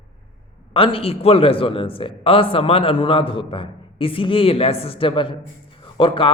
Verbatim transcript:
Unequal resonance है, असमान अनुनाद होता है, इसीलिए ये लेस स्टेबल है। और